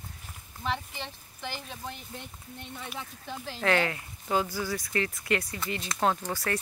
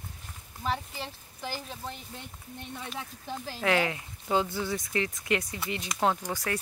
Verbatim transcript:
Tomara que ele seja bem, bem, nem nós aqui também, é, né? Todos os inscritos que esse vídeo encontre vocês